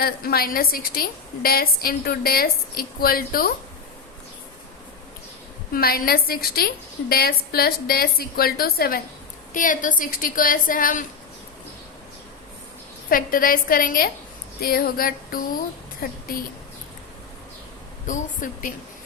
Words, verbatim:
minus sixteen dash into dash equal to minus sixty dash plus dash equal to seven. ठीक है, तो sixty को ऐसे हम फैक्टराइज करेंगे तो ये होगा टू थर्टी टू फिफ्टीन।